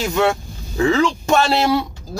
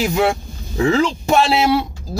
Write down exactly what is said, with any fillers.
Look on him.